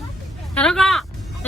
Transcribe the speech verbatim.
田中